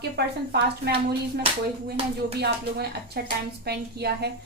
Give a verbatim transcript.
के person past memories में खोए हुए हैं, जो भी आप लोगों ने अच्छा टाइम स्पेंड किया है